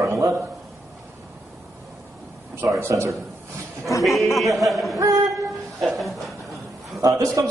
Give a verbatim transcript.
eleven. Sorry, censored. uh, this comes